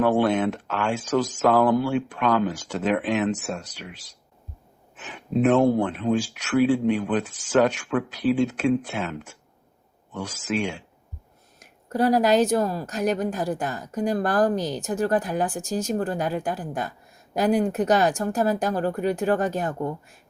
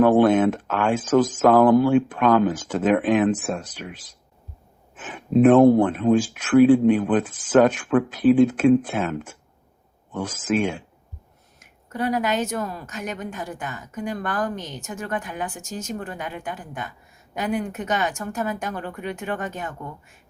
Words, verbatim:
the land I so solemnly promised to their ancestors. No one who has treated me with such repeated contempt will see it. 그러나 나의 종 갈렙은 다르다. 그는 마음이 저들과 달라서 진심으로 나를 따른다. 나는 그가 정탐한 땅으로 그를 들어가게 하고